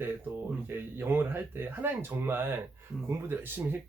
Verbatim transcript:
때 또 음. 이렇게 영어를 할 때 하나님 정말 음. 공부도 열심히